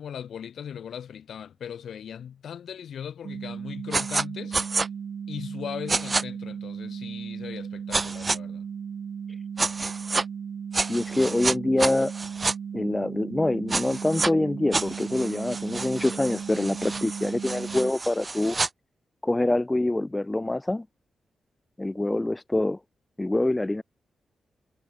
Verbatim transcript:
como las bolitas y luego las fritaban, pero se veían tan deliciosas porque quedaban muy crocantes y suaves en el centro, entonces sí se veía espectacular, la verdad. Y es que hoy en día, en la, no, no tanto hoy en día, porque eso lo llevan haciendo hace muchos años, pero la practicidad que tiene el huevo para tú coger algo y volverlo masa, el huevo lo es todo, el huevo y la harina.